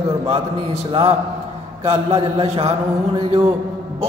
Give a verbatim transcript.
और बातनी इसलाह का अल्लाह जल्ला शाहनहू ने जो